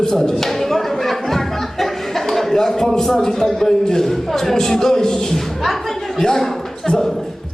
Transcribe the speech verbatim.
wsadzić. Jak pan wsadzi, tak będzie. Czy musi dojść? Jak?